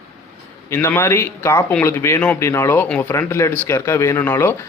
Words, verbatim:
இந்த மாதிரி காப்பு உங்களுக்கு வேணும் அப்படின்னாலோ உங்கள் ஃப்ரெண்ட் ரிலேட்டிவ்ஸ்க்கு யாருக்கா வேணும்னாலோ